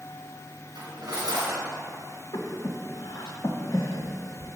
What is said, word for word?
(no speech)